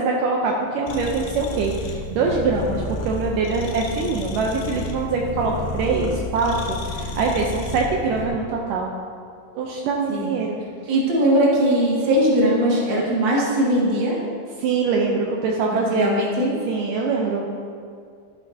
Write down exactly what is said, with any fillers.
vai colocar, porque o meu tem que ser o quê? dois gramas, porque o meu dedo é fininho. Agora o Felipe, vamos dizer que coloque três, quatro, aí vê, são sete gramas no total. Oxe, dá muito dinheiro. E tu lembra que seis gramas era o que mais se vendia? Sim, lembro. O pessoal fazia realmente. Sim, eu lembro.